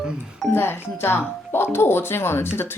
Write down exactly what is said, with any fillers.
음. 근데 진짜 버터 오징어는 진짜